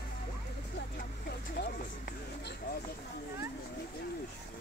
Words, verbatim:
Tablet.